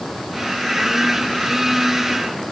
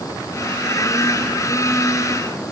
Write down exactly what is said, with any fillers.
(no speech)